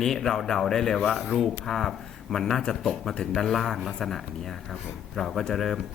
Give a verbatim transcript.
นี้เราเดาได้เลยว่ารูปภาพมันน่าจะตกมาถึงด้านล่างลักษณะนี้ครับผมเราก็จะเริ่ม